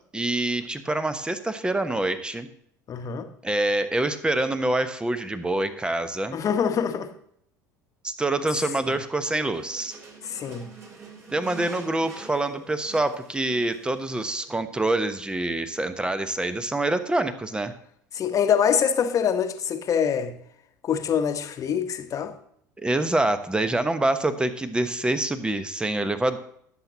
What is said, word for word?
E, tipo, era uma sexta-feira à noite. Aham. É, eu esperando meu iFood de boa em casa. Estourou o transformador e Sim. ficou sem luz. Sim. Eu mandei no grupo falando pessoal, porque todos os controles de sa- entrada e saída são eletrônicos, né? Sim, ainda mais sexta-feira à noite que você quer curtir uma Netflix e tal. Exato, daí já não basta eu ter que descer e subir sem o elevador.